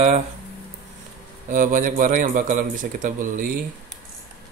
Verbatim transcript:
uh, banyak barang yang bakalan bisa kita beli.